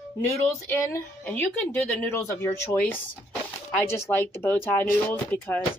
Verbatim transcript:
noodles in, and you can do the noodles of your choice. I just like the bow tie noodles because